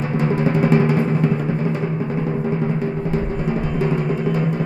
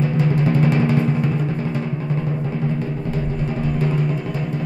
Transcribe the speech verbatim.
(no speech)